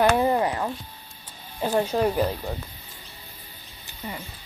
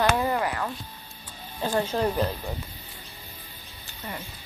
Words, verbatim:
Turning around is actually really good. Okay.